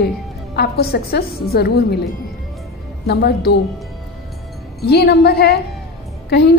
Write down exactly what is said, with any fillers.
आपको सक्सेस ज़रूर मिलेगी। नंबर दो, ये नंबर है कहीं